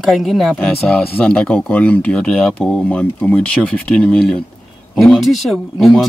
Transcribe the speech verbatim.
kaingine hapo. Eh, sasa sasa nataka ucall mtu yote hapo umwitishe fifteen million. Umwitishe